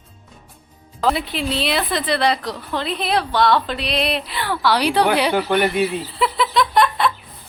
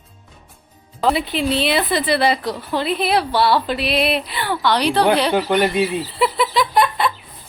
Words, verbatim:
অনেক কি নিয়ে এসেছে দেখো। ওরে বাপরে, আমি তো কোলে দিয়ে দিই।